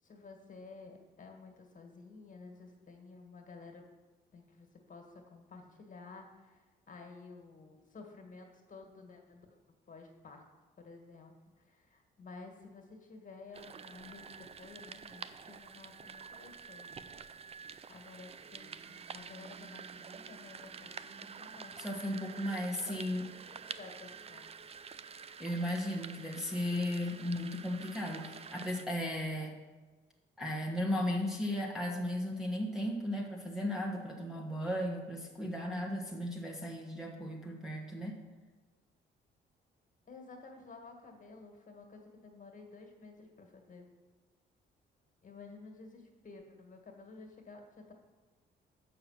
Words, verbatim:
Se você é muito sozinha, né, se você tem uma galera, né, que você possa compartilhar aí o sofrimento todo, né, do pós-parto, por exemplo. Mas se você tiver uma rede de apoio, né, tem que falar com você. Sofre um pouco mais, sim. Eu imagino que deve ser muito complicado. É, é, normalmente as mães não têm nem tempo, né, para fazer nada, para tomar banho, para se cuidar, nada, se não tiver essa rede de apoio por perto, né? Exatamente, lavar o cabelo foi uma coisa que eu demorei dois meses para fazer. Imagina o desespero, meu cabelo já chegava, já tá